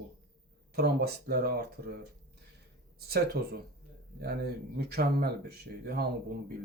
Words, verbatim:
trombositləri artırır. Çiçək tozu, yəni mükəmməl bir şeydir, hamı bunu bilir.